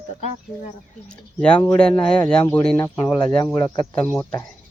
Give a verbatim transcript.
જાંબુડા ના હે, જાંબુડી ના પણ ઓલા જાંબુડા કરતા મોટા હે.